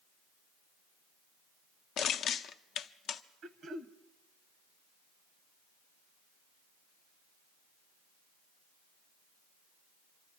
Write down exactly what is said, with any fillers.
(no speech)